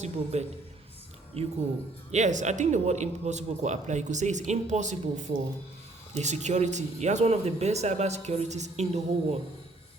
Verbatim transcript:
impossible, but you could, yes, I think the word impossible could apply. You could say it's impossible for the security. He has one of the best cyber securities in the whole world.